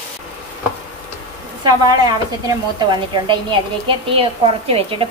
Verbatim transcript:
സവാള ആവശ്യത്തിന് മൂത്ത് വന്നിട്ടുണ്ട്. ഇനി അതിലേക്ക് തീ കുറച്ച് വെച്ചിട്ട്